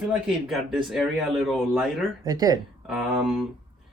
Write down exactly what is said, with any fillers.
I feel like it got this area a little lighter. It did. Um,